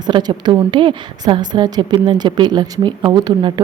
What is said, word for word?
సహస్ర చెప్తూ ఉంటే సహస్ర చెప్పిందని చెప్పి లక్ష్మి నవ్వుతున్నట్టు